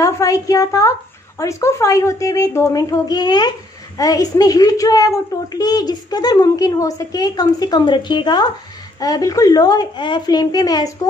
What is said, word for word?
Fry किया था और इसको फ्राई होते हुए दो मिनट हो गए हैं। इसमें हीट जो है वो टोटली जिस कदर मुमकिन हो सके कम से कम रखिएगा, बिल्कुल लो फ्लेम पे मैं इसको